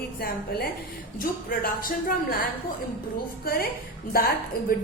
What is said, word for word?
example है जो production from land को इम्प्रूव करे, दैट